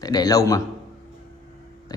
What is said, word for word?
để lâu mà.